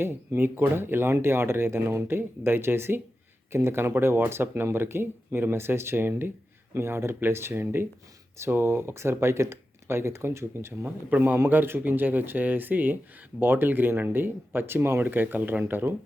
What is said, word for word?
మీకు కూడా ఇలాంటి ఆర్డర్ ఏదైనా ఉంటే దయచేసి కింద కనపడే వాట్సాప్ నెంబర్కి మీరు మెసేజ్ చేయండి, మీ ఆర్డర్ ప్లేస్ చేయండి. సో ఒకసారి పైకి ఎత్తు పైకి ఎత్తుకొని చూపించమ్మా. ఇప్పుడు మా అమ్మగారు చూపించేది వచ్చేసి బాటిల్ గ్రీన్ అండి, పచ్చి మామిడికాయ కలర్ అంటారు.